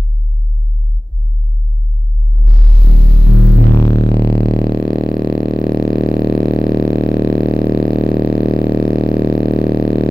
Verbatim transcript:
(no speech)